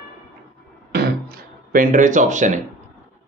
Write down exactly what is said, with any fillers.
पेनड्राईव्हचं option आहे.